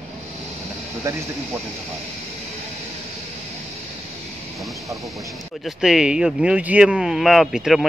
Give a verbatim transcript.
So that is the importance of art. जस्तै यो म्युजियममा भित्र